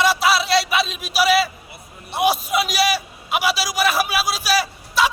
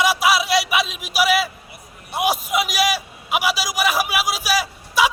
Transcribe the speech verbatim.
তার এই বাড়ির ভিতরে অস্ত্র নিয়ে আমাদের উপরে হামলা করেছে।